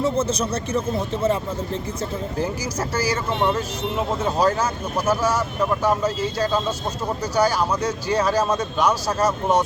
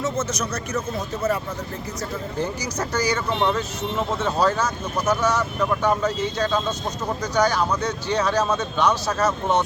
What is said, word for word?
শূন্য পদের সংখ্যা কীরকম হতে পারে আপনাদের ব্যাংকিং সেক্টরে? ব্যাংকিং সেক্টরে এরকমভাবে শূন্য পদের হয় না, কিন্তু কথাটা ব্যাপারটা আমরা এই জায়গাটা আমরা স্পষ্ট করতে চাই। আমাদের যে হারে আমাদের ব্রাঞ্চ শাখা খোলা